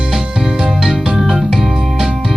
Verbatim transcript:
(no speech)